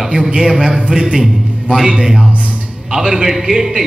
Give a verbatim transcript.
You gave everything what they asked. அவர்கள் கேட்ட